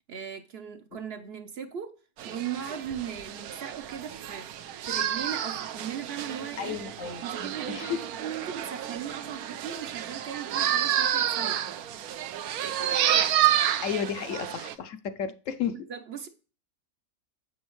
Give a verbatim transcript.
آه، كن- كنا بنمسكه ونقعد ن- نلصقه كده في في رجلينا او في كمنا، فاهمه اللي هو ايه؟ ايوه ايوه. انت كده انت انت انت بتسخنيه اصلا كتير، مش هتقدري تاني كده، خلاص هو كده اتسلق. ايوه دي حقيقة، صح صح افتكرت. بالظبط. بصي